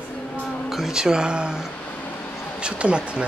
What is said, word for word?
こんにちは。ちょっと待ってね。